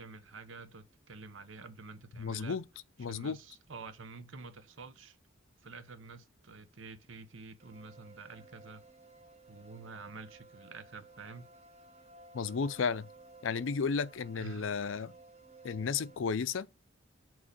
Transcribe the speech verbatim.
تعمل حاجة تقعد تتكلم عليها قبل ما انت تعملها، مظبوط عشان مظبوط الناس اه عشان ممكن ما تحصلش في الاخر الناس ت- ت- ت- ت- تقول مثلا ده قال كذا وما يعملش في الاخر، فاهم؟ مظبوط فعلا. يعني بيجي يقول لك ان ال- الناس الكويسه